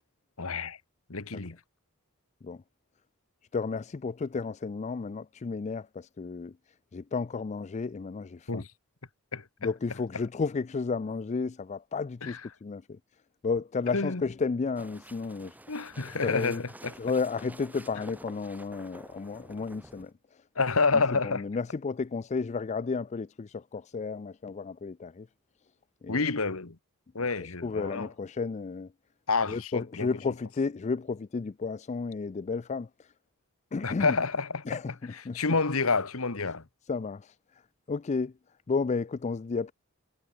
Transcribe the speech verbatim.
Ouais, Ok, l'équilibre. bon. Je te remercie pour tous tes renseignements. Maintenant, tu m'énerves parce que j'ai pas encore mangé et maintenant j'ai faim. Donc, il faut que je trouve quelque chose à manger. Ça va pas du tout ce que tu m'as fait. Bon, tu as de la chance que je t'aime bien, hein, mais sinon, je- j'aurais j'aurais arrêté de te parler pendant au moins, au moins, au moins une semaine. Mais c'est bon. Mais merci pour tes conseils. Je vais regarder un peu les trucs sur Corsair, machin, voir un peu les tarifs. Et Oui, ben, puis ouais, ça se je, trouve, euh, l'année voilà. prochaine, euh, Ah, je je vais, pro- saute je bien vais que j'y pense. profiter, je vais profiter du poisson et des belles femmes. Tu m'en diras, tu m'en diras. Ça marche. Ok. Bon, ben écoute, on se dit à